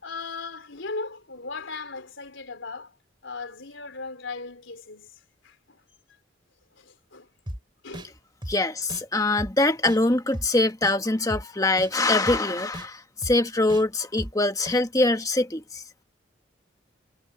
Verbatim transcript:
Uh, you know what I'm excited about? Uh, zero drunk driving cases. Yes, uh, that alone could save thousands of lives every year. Safe roads equals healthier cities.